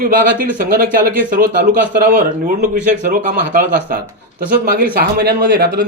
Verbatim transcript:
विभागातील संगणक चालक हे सर्व तालुका स्तरावर निवडणूक विषयक सर्व कामं हाताळत असतात. तसंच मागील सहा महिन्यांमध्ये रात्र